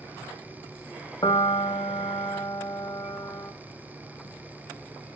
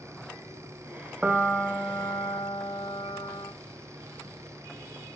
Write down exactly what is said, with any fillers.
(no speech)